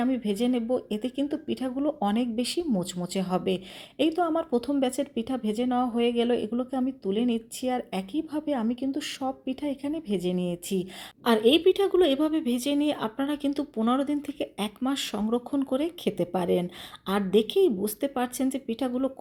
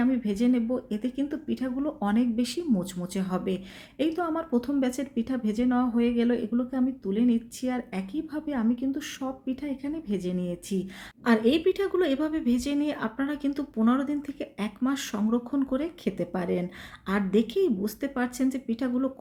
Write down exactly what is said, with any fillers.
আমি ভেজে নেব। এতে কিন্তু পিঠাগুলো অনেক বেশি মুচমুচে হবে। এই তো আমার প্রথম ব্যাচের পিঠা ভেজে নেওয়া হয়ে গেল, এগুলোকে আমি তুলে নিচ্ছি। আর একইভাবে আমি কিন্তু সব পিঠা এখানে ভেজে নিয়েছি। আর এই পিঠাগুলো এভাবে ভেজে নিয়ে আপনারা কিন্তু পনেরো দিন থেকে এক মাস সংরক্ষণ করে খেতে পারেন। আর দেখেই বুঝতে পারছেন যে পিঠাগুলো